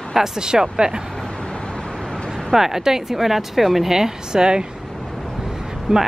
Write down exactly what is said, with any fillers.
That's the shop bit. Right, I don't think we're allowed to film in here, so we might